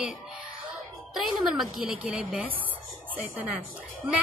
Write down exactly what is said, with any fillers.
Try naman magkilay-kilay, best. So, ito na.